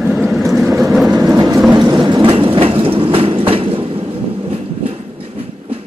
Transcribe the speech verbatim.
(no speech)